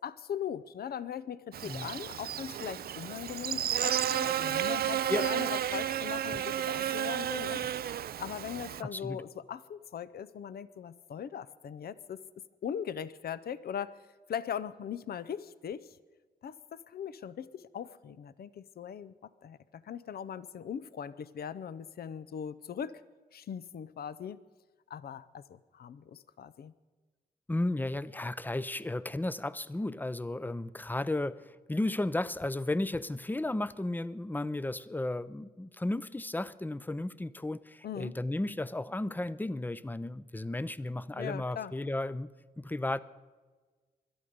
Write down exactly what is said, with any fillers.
Absolut, ne? Dann höre ich mir Kritik an, auch wenn's vielleicht unangenehm ist, Ja. was falsch zu machen und sich das anzuhören, ne? Aber wenn das dann so Absolut. so Affenzeug ist, wo man denkt so: „Was soll das denn jetzt? Das ist ungerechtfertigt oder vielleicht ja auch noch nicht mal richtig“, das das kann mich schon richtig aufregen. Da denke ich so: „Ey, what the heck?“ Da kann ich dann auch mal 'n bisschen unfreundlich werden oder 'n bisschen so zurückschießen quasi, aber also harmlos quasi. Hm, ja, ja, ja klar, ich, äh, kenne das absolut. Also, ähm, grade, wie du schon sagst, also, wenn ich jetzt 'n Fehler macht und mir man mir das, ähm, vernünftig sagt in 'nem vernünftigen Ton, äh, Mhm. dann nehme ich das auch an, kein Ding, ne? Ich meine, wir sind Menschen, wir machen alle Ja, mal klar. Fehler im im Privat